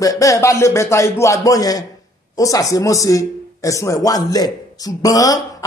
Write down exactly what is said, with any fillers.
bẹ́ẹ̀ bá lé bẹ́ta idú agbọ́n yẹn ó ṣàṣemọ́ṣe ẹ̀sùn ẹ̀ wà ńlẹ̀ ṣùgbọ́n